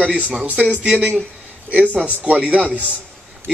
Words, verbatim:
carisma. Ustedes tienen esas cualidades.